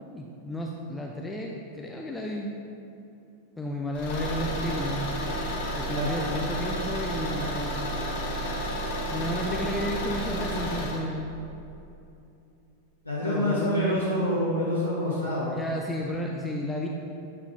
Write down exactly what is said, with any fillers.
Y no, la tres creo que la vi. Tengo muy mala memoria con esta película. Porque la vi hace tanto tiempo y... Normalmente que la quería ver muchas veces, entonces... La tengo más o menos como costado. Ya, sí, sí, la vi.